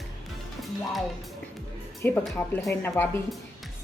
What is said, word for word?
wow, हे बघा आपलं हे नवाबी